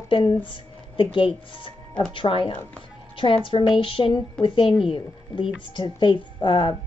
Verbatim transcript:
opens the gates of triumph. Transformation within you leads to faith, uh,